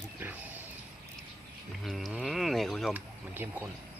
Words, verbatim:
นี่คุณผู้ชมมันเข้มข้น